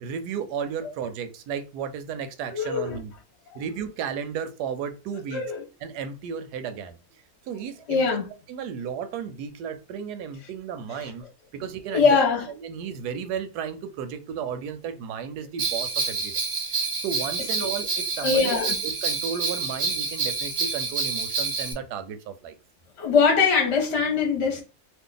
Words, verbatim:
Review all your projects, like what is the next action on me. Review calendar forward two weeks and empty your head again. So he's Yeah. emphasizing a lot on decluttering and emptying the mind, because he can Yeah. understand, and he's very well trying to project to the audience that mind is the boss of everything. So once and all, if somebody has Yeah. a good control over mind, he can definitely control emotions and the targets of life. What I understand in this